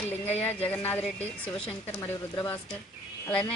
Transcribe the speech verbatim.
లింగయ్య, జగన్నాథ్ రెడ్డి, శివశంకర్ మరియు రుద్రభాస్కర్ అలానే